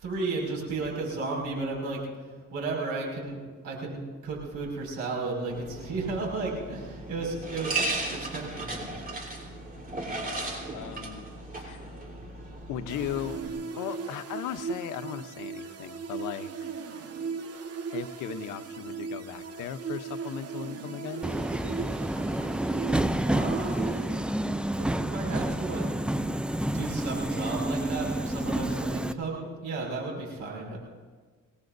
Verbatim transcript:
three and just be like a zombie, but I'm like, whatever, I can I can cook food for salad, like it's, you know, like it was it was, it was kind of um, would you? Well, I don't want to say I don't want to say anything, but like, if given the option, would you go back there for supplemental income again? Do some job like that for supplemental income? Yeah, that would be fine.